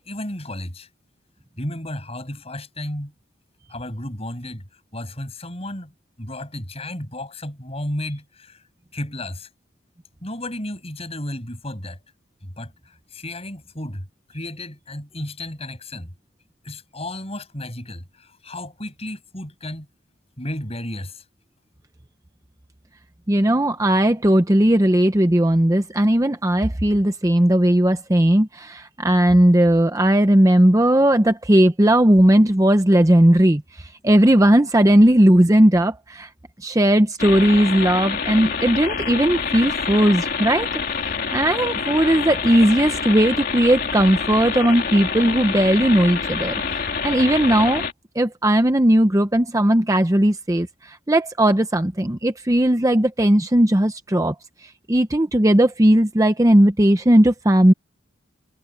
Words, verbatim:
Even in college, remember how the first time our group bonded was when someone brought a giant box of mom made theplas. Nobody knew each other well before that, but sharing food created an instant connection. It's almost magical how quickly food can melt barriers. You know, I totally relate with you on this, and even I feel the same the way you are saying. And uh, I remember the Thepla moment was legendary. Everyone suddenly loosened up, shared stories, laughed, and it didn't even feel forced, right? I think food is the easiest way to create comfort among people who barely know each other. And even now, if I'm in a new group and someone casually says, let's order something, it feels like the tension just drops. Eating together feels like an invitation into family.